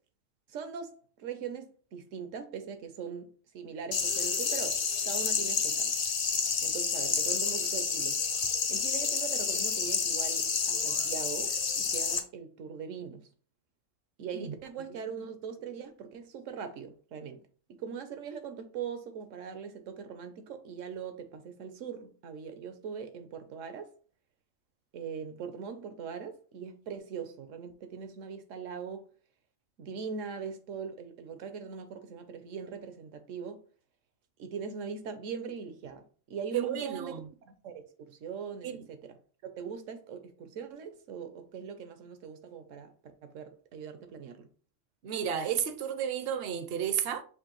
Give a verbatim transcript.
Son dos regiones distintas, pese a que son similares por ser el sur, pero cada una tiene su encanto. Entonces, a ver, te cuento un poquito de Chile. En Chile yo siempre te recomiendo que llegues igual a Santiago y que hagas el tour de vinos. Y ahí te puedes quedar unos dos, tres días porque es súper rápido, realmente. Y como de hacer un viaje con tu esposo, como para darle ese toque romántico, y ya luego te pases al sur. Había, yo estuve en Puerto Varas, en Puerto Montt, Puerto Varas, y es precioso. Realmente tienes una vista al lago divina, ves todo el, el- el volcán que no me acuerdo qué se llama, pero es bien representativo, y tienes una vista bien privilegiada. Y hay Qué un montón de cosas bueno. para hacer, excursiones, Qué- etcétera. ¿Pero ¿Te gusta esto- excursiones o, o qué es lo que más o menos te gusta como para, para poder ayudarte a planearlo? Mira, ese tour de vino me interesa.